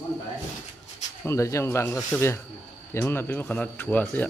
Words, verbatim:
không để trong vàng ra xưa bia thì hôm nay mình còn nó chùa xưa